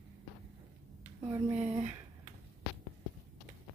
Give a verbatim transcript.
और मैं